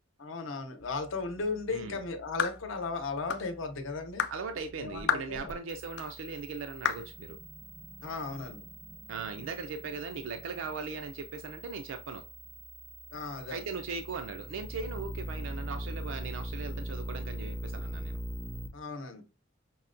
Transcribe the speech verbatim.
అవునవును. ఆళ్ళతో ఉండి, ఉండి ఇంకా హ్మ్. మీ ఆళ్ళకి కూడా అలవా అలవాటయిపోద్ది కదండీ! అలవాటయిపోయింది. ఇప్పుడు నేను వాళ్ళకి. వ్యాపారం చేసేవాడిని ఆస్ట్రేలియా ఎందుకెళ్లారని అడగొచ్చు మీరు. ఆ! అవునండి. ఆ! ఇందాకడ చెప్పా గదా! నీకు లెక్కలు కావాలి అని చెప్పేసానంటే నేను చెప్పను. ఆ! అదే అయితే అండి. నువ్వు చేయకు అన్నాడు. నేను చేయను ఓకే. ఫైన్ నన్ను ఆస్ట్రేలియా బ నేను ఆస్ట్రేలియా ఎళ్తాను చదువుకోవడానికి అని చెప్పేసానన్నాను నేను. అవునండి.